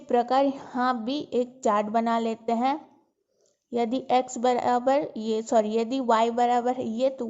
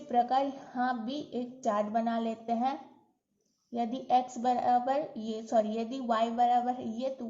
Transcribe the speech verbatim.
प्रकार यहाँ भी एक चार्ट बना लेते हैं। यदि x बराबर ये सॉरी यदि y बराबर है ये तो